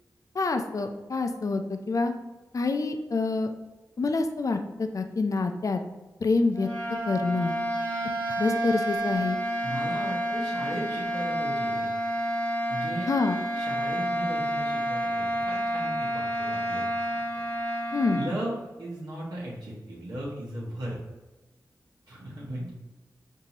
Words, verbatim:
का असं का असं होतं? किंवा काही अ, तुम्हाला असं वाटतं का, की नात्यात प्रेम व्यक्त करणं हे खरंच गरजेचं आहे? शाळेत शिकवायला पाहिजे हे. म्हणजे हां. शाळेत हे पहिल्यांदा शिकवायला पाहिजे. फार छान एक वाक्य वाचलंय मी सांगतो. हं. Love is not a एडजेक्टिव्ह, love is a verb. म्हणजे